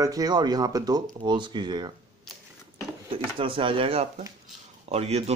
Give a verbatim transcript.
रखिएगा और यहाँ पे दो होल्स कीजिएगा, तो इस तरह से आ जाएगा आपका। और ये दोनों